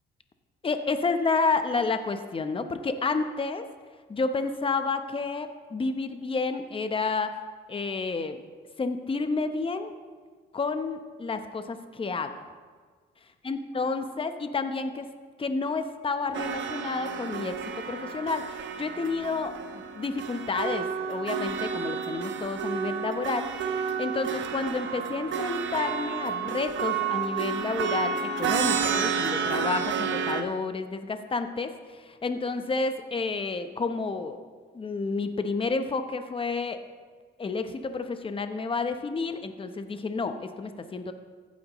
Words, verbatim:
E- esa es la, la, la cuestión, ¿no? Porque antes yo pensaba que vivir bien era eh, sentirme bien con las cosas que hago. Entonces, y también que, es- que no estaba relacionado con mi éxito profesional. Yo he tenido dificultades, obviamente, como los tenemos todos a nivel laboral. Entonces, cuando empecé a enfrentarme a retos a nivel laboral, económicos y de trabajos agotadores, desgastantes, entonces, eh, como mi primer enfoque fue el éxito profesional me va a definir, entonces dije, no, esto me está haciendo